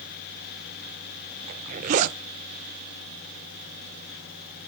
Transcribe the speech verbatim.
(no speech)